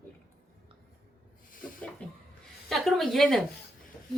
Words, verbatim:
자, 그러면 얘는